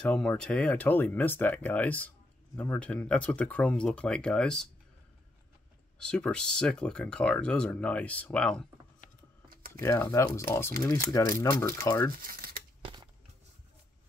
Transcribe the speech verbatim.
Tel Marte. I totally missed that, guys. Number ten. That's what the chromes look like, guys. Super sick looking cards. Those are nice. Wow. Yeah, that was awesome. At least we got a numbered card.